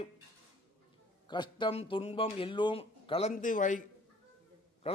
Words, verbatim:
கஷ்டம் துன்பம் எல்லாம் கலந்து வை